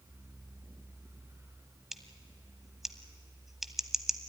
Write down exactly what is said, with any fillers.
(no speech)